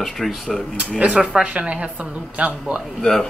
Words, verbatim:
The streets of E V N. It's refreshing to have some new young boys. Definitely.